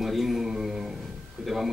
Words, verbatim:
Urmărim câteva